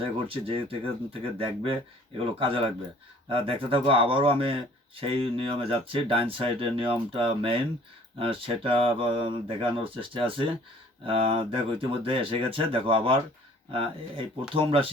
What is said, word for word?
আশা করছি যে থেকে থেকে দেখবে এগুলো কাজে লাগবে। দেখতে থাকো, আবারও আমি সেই নিয়মে যাচ্ছি। ডাইন সাইডের নিয়মটা মেইন, সেটা দেখানোর চেষ্টা আছে। দেখো ইতিমধ্যে এসে গেছে। দেখো আবার এই প্রথম রাশি